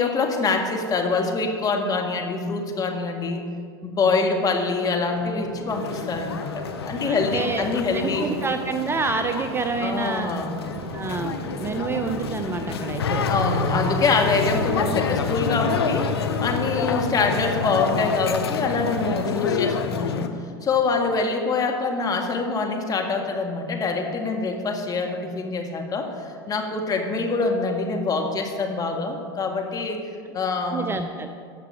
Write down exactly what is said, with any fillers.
o'clock snacks ఇస్తారు. వాళ్ళు sweet corn కానియండి, ఫ్రూట్స్ కానియండి, బాయిల్డ్ పల్లి అలాంటివి ఇచ్చి పంపిస్తారనమాట. అంటే హెల్తీ అంటే అన్నీ జంక్ హెల్తీ. ఫుడ్ కాకుండా ఆ! ఆరోగ్యకరమైన ఆహ్, మెనువే ఉంటుందనమాట అక్కడైతే. అవును. అందుకే ఆ ధైర్యం కొంచెం సక్సెస్‌ఫుల్‌గా ఉంది. అన్నీ స్టాండర్డ్స్ బావుంటాయి కాబట్టి అలా నేను చూజ్ చేసుకున్నాను. సో, వాళ్ళు వెళ్ళిపోయాక నా అసలు మార్నింగ్ స్టార్ట్ అవుతదనమాట. డైరెక్ట్ నేను బ్రేక్‌ఫాస్ట్ చేయను టిఫిన్ చేశాక. నాకు ట్రెడ్‌మిల్ గూడా ఉందండి. నేను వాక్ చేస్తాను బాగా. కాబట్టి ఆహ్, చేస్తారు.